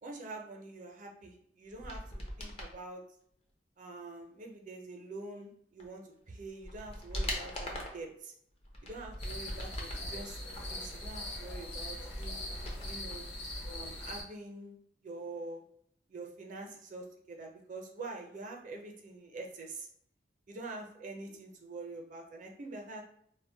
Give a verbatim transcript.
Once you have money, you're happy. You don't have to think about um maybe there's a loan you want to pay. You don't have to worry about any debt. You don't have to worry about your children's school fees. You don't have to worry about you, you know, um, having your your finances all together, because why? You have everything in excess. You don't have anything to worry about, and I think that that